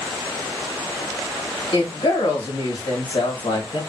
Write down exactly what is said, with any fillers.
If girls amuse themselves like the